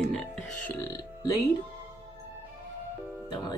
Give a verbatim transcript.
in Slade. Don't